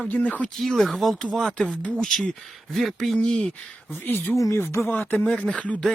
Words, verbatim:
не хотіли гвалтувати в Бучі, в Ірпені, в Ізюмі, вбивати мирних людей.